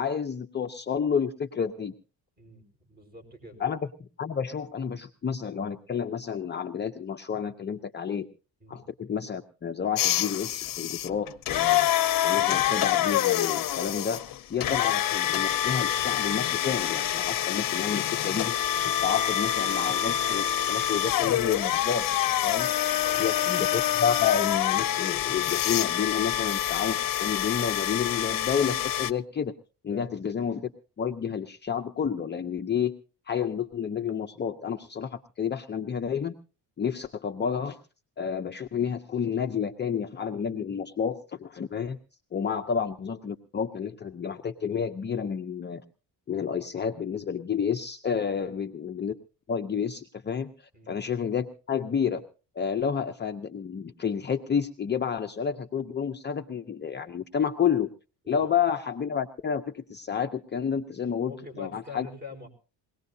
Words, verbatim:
عايز توصل له الفكره دي. إمم، بالضبط كده. انا بش- انا بشوف انا بشوف مثلا لو هنتكلم مثلا على بدايه المشروع اللي انا كلمتك عليه، عن إمم، فكره مثلا زراعه الجي بي اس في القطارات، وان احنا نتابع بيها والكلام ده. هي طبعا بنفسها الشعب المصري كامل، يعني احنا اصلا ممكن نعمل الفكره دي بالتعاقد مثلا مع وزاره الاتصالات ووزاره النقل والمواصلات، فاهم؟ هي أيوه، بتستهدفها ان ممكن يبقى فينا بينا مثلا تعاون تاني بيننا وبين الدوله في حته زي كده، ان دي هتبقى زي ما قلت لك موجهه للشعب كله، لان دي حاجه من ضمن النقل والمواصلات. انا بصراحه الفكره دي بحلم بيها دايما، نفسي اطبقها. أه بشوف ان هي هتكون نقله تانيه في عالم النقل والمواصلات، واخد بالك؟ ومع طبعا وزاره الاتصالات، لان انت هتبقى محتاج كميه كبيره من من الاي سيهات بالنسبه للجي بي اس، آه بالنسبه للجي بي اس، انت فاهم؟ إمم، فانا شايف ان دي حاجه كبيره. آه لو ه... ف... في الحته دي اجابه على سؤالك هتكون بدون مستهدف يعني المجتمع كله. لو بالضبط. بقى حبينا بعد كده فكره الساعات والكلام ده، انت زي ما قلت، انت ممكن بقى معاك تستهدف حاجه. فئة